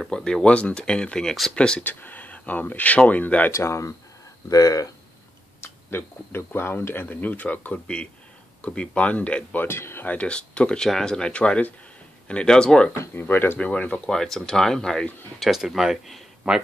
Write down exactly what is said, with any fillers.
but there wasn't anything explicit um, showing that um, the, the the ground and the neutral could be could be bonded. But I just took a chance and I tried it, and it does work. The inverter has been running for quite some time. I tested my